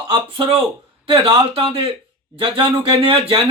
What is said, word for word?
ਅਫਸਰੋ ਤੇ ਅਦਾਲਤਾਂ ਦੇ ਜੱਜਾਂ ਨੂੰ ਕਹਿੰਦੇ ਆ ਜੈਨ